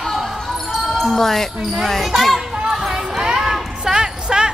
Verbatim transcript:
唔係唔係停。